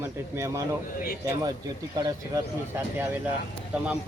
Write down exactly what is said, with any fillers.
આમંત્રિત મહેમાનો તેમજ જ્યોતિ કળશ રથની સાથે આવેલા તમામ